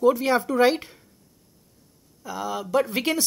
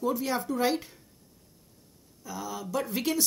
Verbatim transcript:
code we have to write, uh, but we can